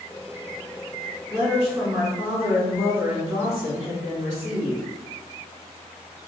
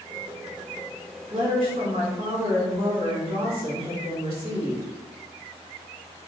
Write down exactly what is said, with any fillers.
Letters from my father and brother in Dawson had been received.